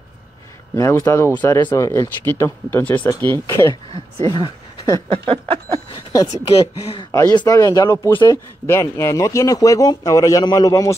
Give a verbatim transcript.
Me ha gustado usar eso, el chiquito. Entonces aquí, que sí. Así que ahí está, vean, ya lo puse. Vean, eh, no tiene juego. Ahora ya nomás lo vamos